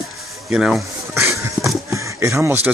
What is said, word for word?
You know, it almost doesn't